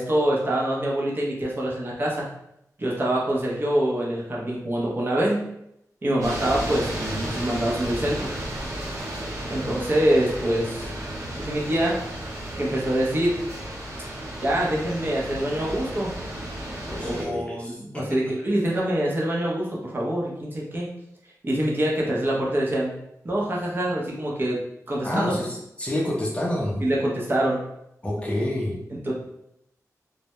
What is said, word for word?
Esto estaban mi abuelita y mi tía solas en la casa. Yo estaba con Sergio en el jardín jugando con Abel. Mi mamá estaba pues en mandados en el centro. Entonces, pues, mi tía que empezó a decir, ya, déjenme hacer el baño a gusto. O así de que, Luis, déjame hacer el baño a gusto, por favor, quién sé qué. Y dice mi tía que tras de la puerta decían, no, jajaja, ja, ja, así como que contestando. Ah, sí, sí le contestaron. Y le contestaron. Ok. Entonces,